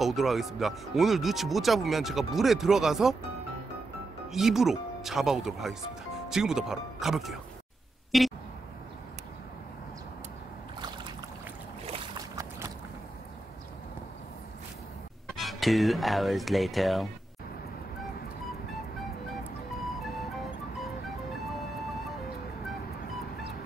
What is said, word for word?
오도록 하겠습니다. 오늘 누치 못 잡으면 제가 물에 들어가서 입으로 잡아오도록 하겠습니다. 지금부터 바로 가볼게요. 이리. Two hours later.